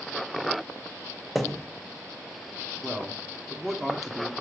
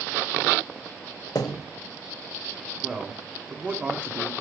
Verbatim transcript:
Well, but what ought to be